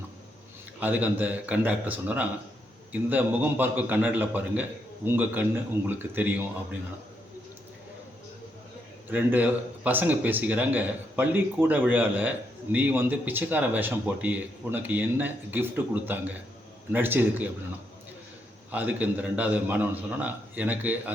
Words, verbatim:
அதுக்கு அந்த கண் டாக்டர் சொன்னாரா, இந்த முகம் பார்க்கும் கண்ணாடியில் பாருங்கள், உங்கள் கண் உங்களுக்கு தெரியும் அப்படின்னா. ரெண்டு பசங்க பேசிக்கிறாங்க, பள்ளிக்கூட விழாவில் நீ வந்து பிச்சைக்கார வேஷம் போட்டி, உனக்கு என்ன கிஃப்ட்டு கொடுத்தாங்க நடித்ததுக்கு அப்படின்னா. அதுக்கு இந்த ரெண்டாவது மாணவன் சொன்னோன்னா, எனக்கு